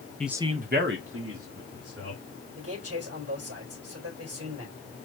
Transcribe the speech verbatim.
He seemed very pleased with himself. He gave chase on both sides, so that they soon met.